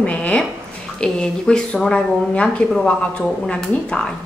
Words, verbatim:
me, e di questo non avevo neanche provato una mini taglia,